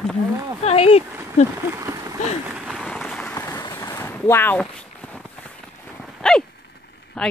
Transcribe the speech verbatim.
Hi. Wow. Ay. Ay.